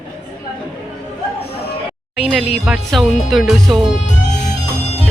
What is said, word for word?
Finally bus ಸಹ ಉಂಟುಂಡು. So